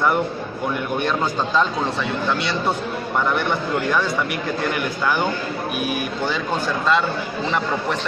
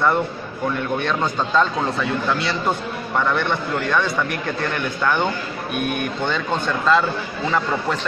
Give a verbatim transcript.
con el gobierno estatal, con los ayuntamientos, para ver las prioridades también que tiene el Estado y poder concertar una propuesta